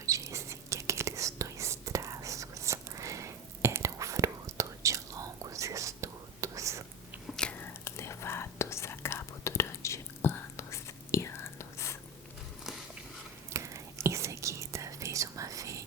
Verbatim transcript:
disse que aqueles dois traços eram fruto de longos estudos, levados a cabo durante anos e anos. Em seguida fez uma veia